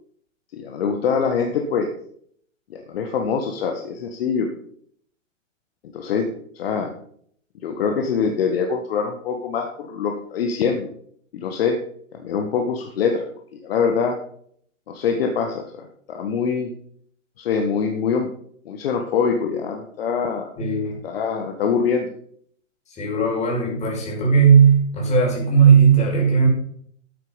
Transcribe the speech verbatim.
Si ya no le gusta a la gente, pues ya no eres famoso, o sea, así de sencillo. Entonces, o sea, yo creo que se de- debería controlar un poco más por lo que está diciendo. Y no sé, cambiar un poco sus letras, porque ya la verdad, no sé qué pasa, o sea, está muy, no sé, muy, muy, muy xenofóbico, ya me está, me Sí. está, me está aburriendo. Sí, bro, bueno, y pues siento que, no sé, así como dijiste, habría que